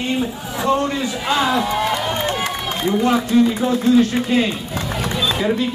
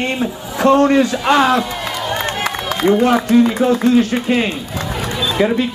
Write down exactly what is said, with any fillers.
Cone is off. You walk through, you go through the chicane. Gotta be